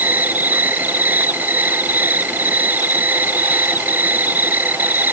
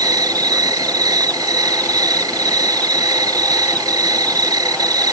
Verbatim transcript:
(no speech)